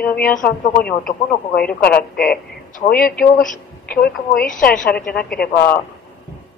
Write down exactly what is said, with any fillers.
二宮さんのとこに男の子がいるからって、そういう教育教育も一切されてなければ、